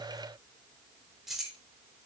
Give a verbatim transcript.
(no speech)